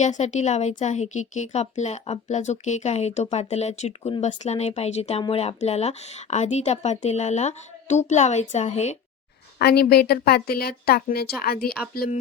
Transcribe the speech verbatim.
यासाठी लावायचं आहे की केक आपला आपला जो केक आहे तो पातेल्याला चिटकून बसला नाही पाहिजे, त्यामुळे आपल्याला आधी त्या पातेल्याला तूप लावायचं आहे आणि बेटर पातेल्यात टाकण्याच्या आधी आपलं